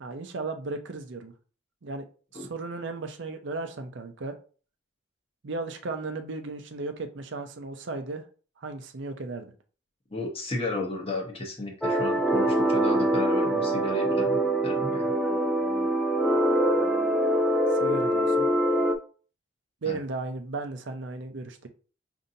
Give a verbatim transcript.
Ha, inşallah bırakırız diyorum. Yani sorunun en başına dönersem kanka, bir alışkanlığını bir gün içinde yok etme şansın olsaydı hangisini yok ederdin? Bu sigara olurdu abi kesinlikle. Şu an konuştukça daha da karar verdim. Sigarayı bırakırım yani. Sigara diyorsun. Benim evet. de aynı. Ben de seninle aynı görüşteyim.